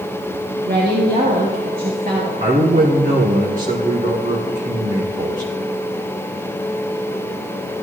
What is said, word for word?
Ready to know what you felt. I will win no one except we don't work between me and Post.